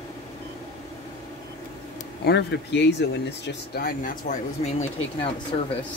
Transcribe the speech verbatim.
I wonder if the piezo in this just died and that's why it was mainly taken out of service.